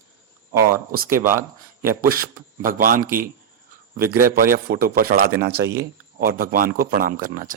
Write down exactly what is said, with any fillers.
और उसके बाद यह पुष्प भगवान की विग्रह पर या फोटो पर चढ़ा देना चाहिए और भगवान को प्रणाम करना चाहिए।